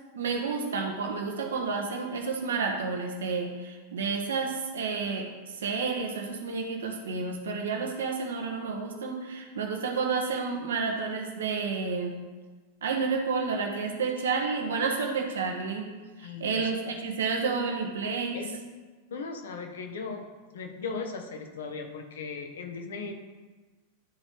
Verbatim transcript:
me gustan, cu- me gusta cuando hacen esos maratones de, de esas eh, series o esos muñequitos vivos, pero ya los que hacen ahora no me gustan. Me gusta cuando hacen maratones de, ay, no recuerdo, la que es de Charlie, Buena Suerte Charlie, Ay, eh, Dios Los mío. Hechiceros de Waverly Esa, Place. uno sabe que yo, yo veo esas series todavía porque en Disney